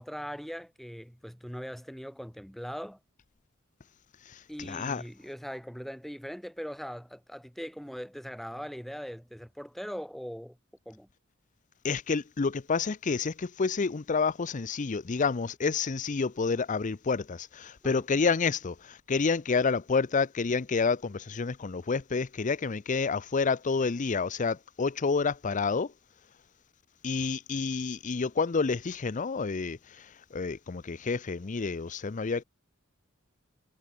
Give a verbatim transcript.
otra área que pues tú no habías tenido contemplado Claro. y, o sea, y completamente diferente, pero, o sea, ¿a, a ti te como desagradaba la idea de, de ser portero o, o cómo? Es que lo que pasa es que si es que fuese un trabajo sencillo, digamos, es sencillo poder abrir puertas, pero querían esto, querían que abra la puerta, querían que haga conversaciones con los huéspedes, quería que me quede afuera todo el día, o sea, ocho horas parado. Y, y, y yo cuando les dije, ¿no? Eh, eh, como que jefe, mire, usted me había